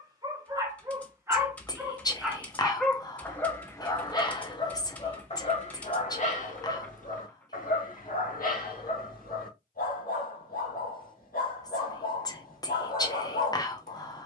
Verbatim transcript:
D J Outlaw, you're listening to D J Outlaw. Listening to D J Outlaw.